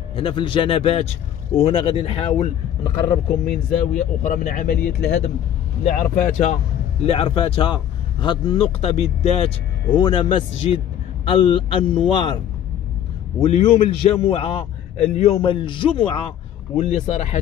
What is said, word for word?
هنا في الجنبات. وهنا غادي نحاول نقربكم من زاويه اخرى من عمليه الهدم اللي عرفاتها اللي عرفاتها هاد النقطه بالذات. هنا مسجد الانوار. واليوم الجمعه اليوم الجمعه واللي صراحه